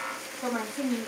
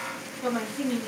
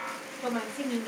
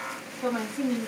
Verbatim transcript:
Pemancing ini.